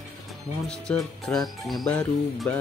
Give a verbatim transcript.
Monster trucknya baru